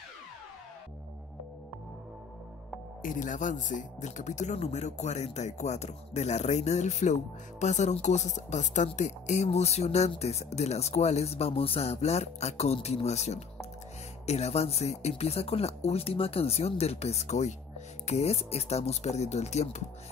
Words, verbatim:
En el avance del capítulo número cuarenta y cuatro de La Reina del Flow pasaron cosas bastante emocionantes de las cuales vamos a hablar a continuación. El avance empieza con la última canción del Pescoy, que es Estamos perdiendo el tiempo,